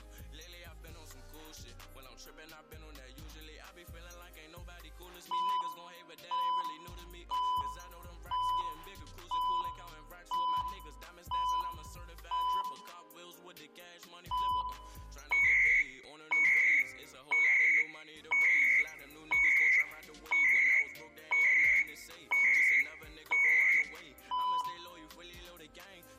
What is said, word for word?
Lately I've been on some cool shit. When I'm tripping, I've been on that usually. I be feeling like ain't nobody cool as me. Niggas gon' hate, but that ain't really new to me. Uh, Cause I know them rocks getting bigger. Cruising cool and counting racks with my niggas. Diamonds dancing, I'm a certified dripper. Cop wheels with the cash money flipper. Uh, trying to get paid on a new phase. It's a whole lot of new money to raise. A lot of new niggas gon' try ride the wave. When I was broke, they ain't had nothing to say. Just another nigga gon' run away. I'ma stay low, you fully load the gang.